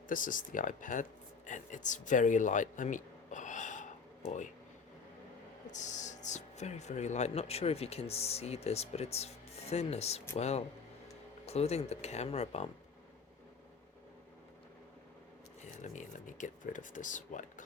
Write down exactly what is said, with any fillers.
This is the iPad, and it's very light. I mean, oh boy, it's it's very very light. Not sure if you can see this, but it's thin as well, including the camera bump. Yeah, let me let me get rid of this white